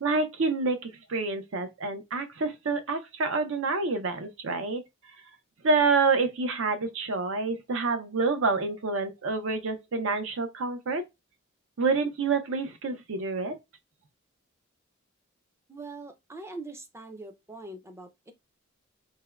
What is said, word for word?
like unique experiences and access to extraordinary events, right? So, if you had the choice to have global influence over just financial comfort, wouldn't you at least consider it? Well, I understand your point about it